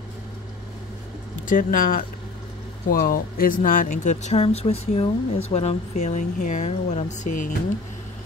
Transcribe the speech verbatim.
did not, well, is not in good terms with you, is what I'm feeling here, what I'm seeing.